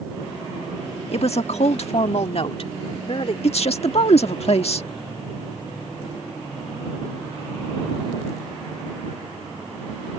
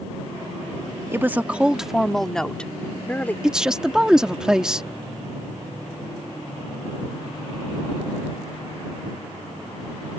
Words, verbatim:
It was a cold, formal note. Really, it's just the bones of a place.